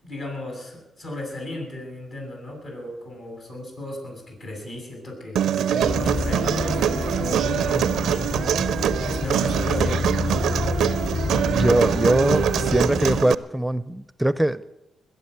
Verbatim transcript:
digamos, sobresaliente de Nintendo, ¿no? Pero como son los juegos con los que crecí, siento que... no sé, Yo, yo siempre he querido jugar Pokémon. Creo que